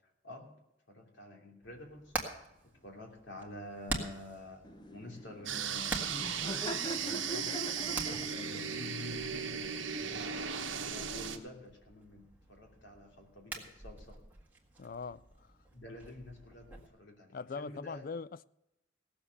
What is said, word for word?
آه، اتفرّجت على Incredibles واتفرّجت على Monster والمدبلج كمان منه، اتفرّجت على خلطبيطة في الصلصة. اه ده لازم الناس كلّها تكون اتفرّجت عليه، طبعا الفيلم طبعا ده ده اصلا